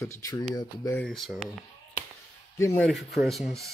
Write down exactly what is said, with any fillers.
put the tree up today, so getting ready for Christmas.